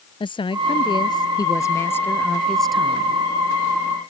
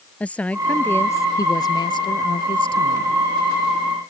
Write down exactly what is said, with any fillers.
Aside from this, he was master of his tongue.